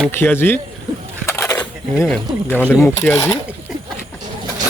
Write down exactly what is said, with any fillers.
মুখিয়াজি, হ্যাঁ আমাদের মুখিয়াজি।